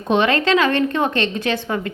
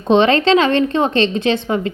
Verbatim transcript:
కూర అయితే నవీన్కి ఒక ఎగ్ చేసి పంపించాను.